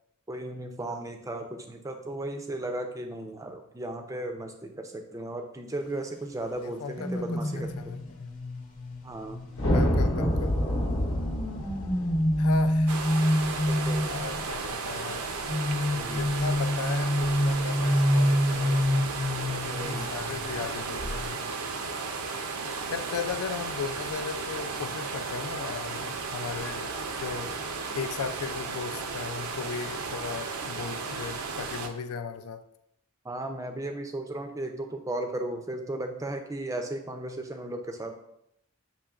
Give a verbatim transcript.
कोई यूनिफॉर्म नहीं था, कुछ नहीं था, तो वही से लगा कि नहीं यार यहाँ पे मस्ती कर सकते हैं, और टीचर भी वैसे कुछ ज़्यादा बोलते यूनिफॉर्म नहीं थे, पहनना खुद बदमाशी सीखा था। करते थे। हाँ। बिल्कुल बिल्कुल। हाँ। तो फिर जितना बताया उतना कम है इस कॉलेज के बारे में। तो आगे की यादें जो भी हैं, खैर ज़्यादा अगर हम दोस्तों से रहे तो कोशिश करते हैं अ, हमारे जो एक साथ के जो दोस्त हैं उनको भी थोड़ा बोल दे ताकि वो भी जाए हमारे साथ। हाँ, मैं भी अभी सोच रहा हूँ कि एक दो को कॉल करूँ, फिर तो लगता है कि ऐसे ही कॉन्वर्सेशन उन लोग के साथ।